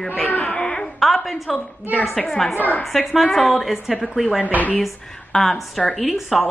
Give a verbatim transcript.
your baby up until they're six months old. Six months old is typically when babies um, start eating solids.